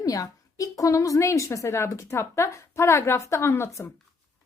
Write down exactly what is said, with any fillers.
ya. İlk konumuz neymiş mesela bu kitapta? Paragrafta anlatım.